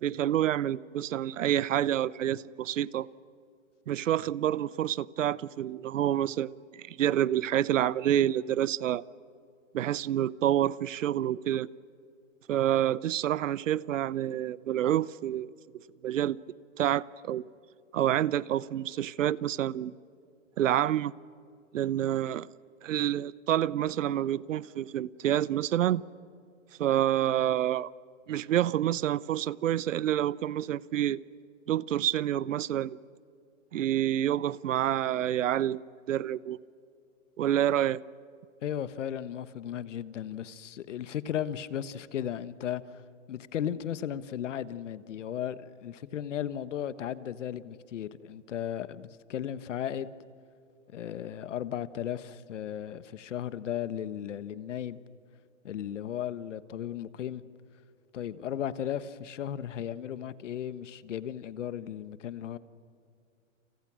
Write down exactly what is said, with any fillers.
بيخلوه يعمل مثلا أي حاجة أو الحاجات البسيطة، مش واخد برضه الفرصة بتاعته في إن هو مثلا يجرب الحياة العملية اللي درسها بحيث إنه يتطور في الشغل وكده. فدي الصراحة أنا شايفها يعني بالعيوب في في المجال بتاعك أو أو عندك أو في المستشفيات مثلا العامة، لأن الطالب مثلا لما بيكون في, في امتياز مثلا فمش بياخد مثلا فرصة كويسة إلا لو كان مثلا في دكتور سينيور مثلا يوقف معاه يعلم يدرب، ولا إيه رأيك؟ ايوه فعلا موافق معاك جدا، بس الفكرة مش بس في كده. انت بتكلمت مثلا في العائد المادي، هو الفكرة ان هي الموضوع تعدى ذلك بكتير. انت بتتكلم في عائد أربعة آلاف في الشهر ده للنايب اللي هو الطبيب المقيم. طيب أربعة آلاف في الشهر هيعملوا معاك ايه؟ مش جايبين ايجار المكان اللي هو